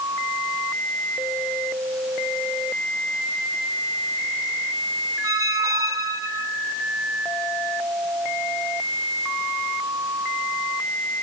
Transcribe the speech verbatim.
(no speech)